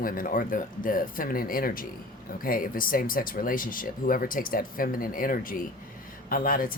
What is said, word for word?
women, or the, the feminine energy, okay? If it's same-sex relationship, whoever takes that feminine energy, a lot of